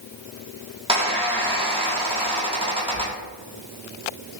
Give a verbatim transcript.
(no speech)